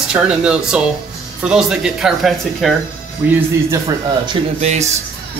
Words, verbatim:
turn, and so for those that get chiropractic care, we use these different uh, treatment bays.